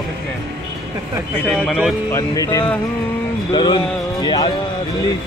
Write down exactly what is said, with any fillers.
मनोज और मीटिंग ये आज दिल्ली